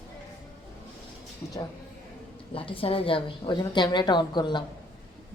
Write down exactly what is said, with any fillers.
আচ্ছা লাঠি ছাড়া যাবে, ওই জন্য ক্যামেরাটা অন করলাম।